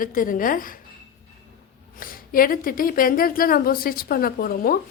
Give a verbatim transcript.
எடுத்துருங்க. எடுத்துட்டு இப்போ எந்த இடத்துல நம்ம ஸ்டிச் பண்ண போகிறோமோ